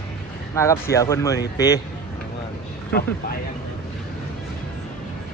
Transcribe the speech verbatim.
มากับเสียเพิ่นมือนี่เป๊ะ